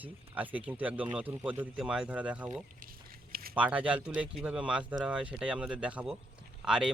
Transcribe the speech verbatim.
আজকে কিন্তু একদম নতুন পদ্ধতিতে মাছ ধরা দেখাবো। পাটা জাল তুলে কিভাবে মাছ ধরা হয় সেটাই আপনাদের দেখাবো। আর এই